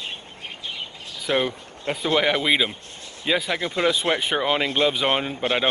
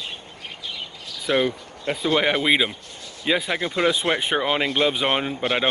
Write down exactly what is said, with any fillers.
So that's the way I weed them. Yes, I can put a sweatshirt on and gloves on, but I don't.